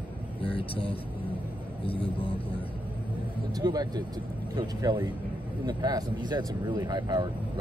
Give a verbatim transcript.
Very tough. He's a good ball player. To go back to, to Coach Kelly, in the past, I mean, he's had some really high-powered